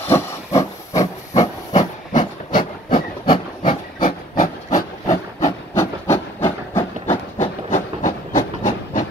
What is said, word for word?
(no speech)